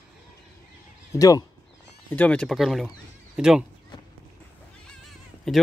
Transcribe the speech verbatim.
Идем. Идем, я тебя покормлю. Идем.